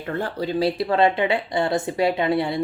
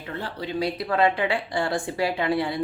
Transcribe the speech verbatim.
ുള്ള ഒരു മെത്തി പൊറാട്ടയുടെ റെസിപ്പി ആയിട്ടാണ് ഞാൻ